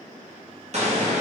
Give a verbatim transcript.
(no speech)